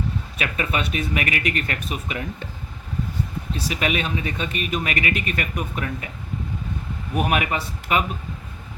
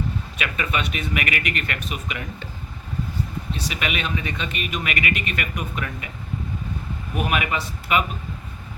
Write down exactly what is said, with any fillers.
Chapter first is magnetic effects of current. इससे पहले हमने देखा कि जो मैग्नेटिक इफेक्ट ऑफ करंट है वो हमारे पास कब